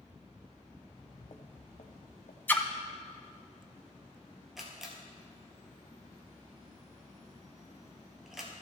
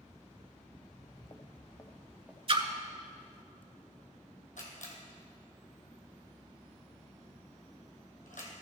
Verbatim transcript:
(no speech)